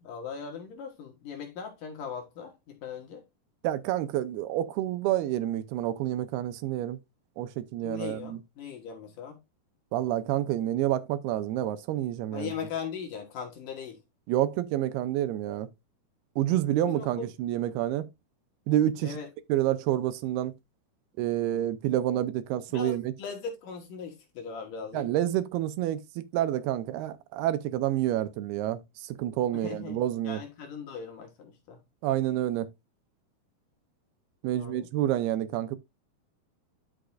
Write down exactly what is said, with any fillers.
Allah yardımcın olsun. Yemek ne yapacaksın kahvaltıda gitmeden önce? Ya kanka okulda yerim büyük ihtimal. Okulun yemekhanesinde yerim. O şekilde yer Ne yiyorsun? ayarladım. Ne yiyeceğim mesela? Vallahi kanka menüye bakmak lazım. Ne varsa onu yiyeceğim Ha, yani. yemekhanede yiyeceksin. Kantinde değil. Yok yok yemekhanede yerim ya. Ucuz biliyor İyi musun kanka okul. şimdi yemekhane? Bir de üç çeşit Evet. yemek veriyorlar çorbasından eee pilavına bir de kan- sulu Biraz yemek. lezzet konusunda eksikleri var birazcık. Yani lezzet konusunda eksikler de kanka. E- Erkek adam yiyor her türlü ya. Sıkıntı olmuyor yani bozmuyor. Yani karın doyurmak sonuçta. Aynen öyle. Mec Anladım. mecburen yani kanka.